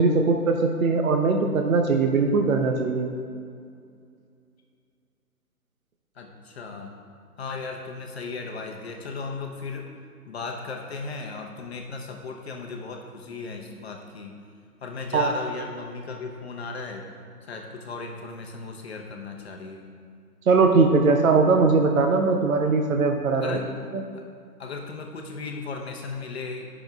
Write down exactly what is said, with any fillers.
भी सपोर्ट कर सकते हैं और नहीं तो करना चाहिए, बिल्कुल करना चाहिए। अच्छा, हाँ यार तुमने सही एडवाइस दिया। चलो हम लोग फिर बात करते हैं, और तुमने इतना सपोर्ट किया, मुझे बहुत खुशी है इस बात की। और मैं जा रहा हूँ हाँ यार, मम्मी का भी फोन आ रहा है, शायद कुछ और इन्फॉर्मेशन वो शेयर करना चाह रही है। चलो ठीक है, जैसा होगा मुझे बताना, मैं तुम्हारे लिए सदैव खड़ा अगर रहूंगा, ठीक है। अगर तुम्हें कुछ भी इंफॉर्मेशन मिले